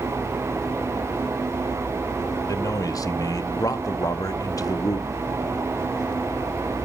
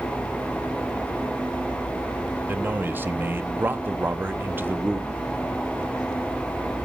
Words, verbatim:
The noise he made brought the robber into the room.